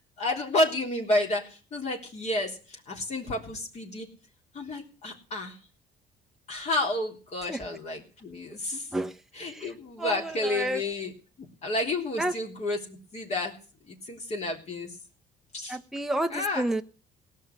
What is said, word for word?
I don't, what do you mean by that? I was like, yes, I've seen Purple Speedy. I'm like, ah, uh how? Oh gosh, I was like, please, if people Oh are my killing lord. me. I'm like, if people That's still grow to see that eating cinnamon beans. happy all this Ah, thing.